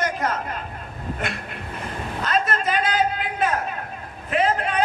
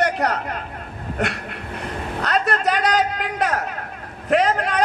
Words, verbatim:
ਅੱਜ ਜੜੇ ਪਿੰਡ